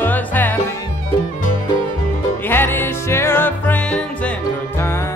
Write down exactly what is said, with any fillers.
was happy. He had his share of friends and good times.